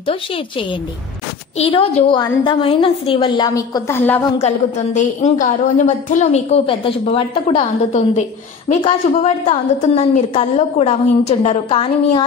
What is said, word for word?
తో షేర్ చేయండి. ఈ రోజు అందమైన స్త్రీ వల్ల మీకు ధనలాభం కలుగుతుంది. ఇంకా రోజు మధ్యలో మీకు పెద్ద శుభవార్త కూడా అందుతుంది. మీకు ఆ శుభవార్త అందుతుందని మీరు కల్లో కూడా ఊహించుండరు. కానీ మీ